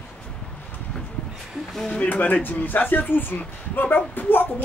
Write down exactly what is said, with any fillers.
Me bana timi. Ça c'est tout son. Non, ben pourquoi